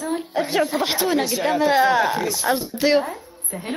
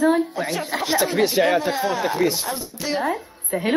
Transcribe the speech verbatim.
تكبيس يا تكفون تكبيس الضيوف سهل